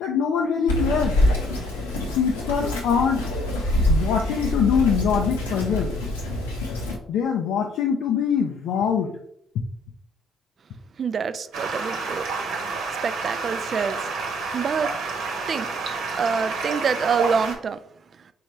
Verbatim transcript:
that no one really cares. People aren't watching to do logic puzzles. They are watching to be wowed. That's totally true. Spectacle sells. But think, uh, think that uh, long term.